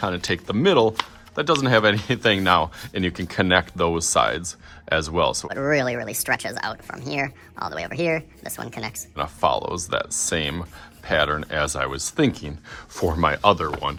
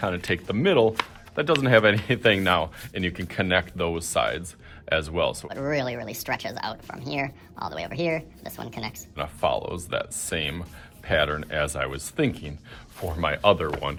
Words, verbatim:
kind of take the middle that doesn't have anything now, and you can connect those sides as well. So it really, really stretches out from here all the way over here. This one connects. And it follows that same pattern as I was thinking for my other one.